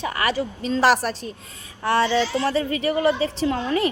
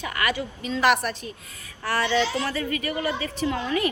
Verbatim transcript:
আজও বিন্দাস আছি। আর তোমাদের ভিডিওগুলো দেখছি মামনি,